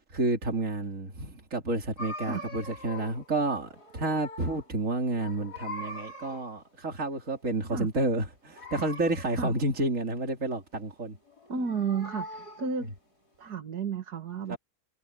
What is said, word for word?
คือทำงานกับบริษัทอเมริกากับบริษัทแคนาดาก็ถ้าพูดถึงว่างานมันทำยังไงก็คร่าวๆก็คือว่าเป็น call ค่ะ center แต่ call center ที่ขายขอค่ะงจริงๆอะนะไม่ได้ไปหลอกตังค์คน อ๋อค่ะ คือถามได้ไหมคะว่าแบบ